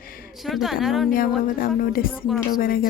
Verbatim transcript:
በጣም ነው የሚያምረው። በጣም ነው ደስ የሚለው በነገር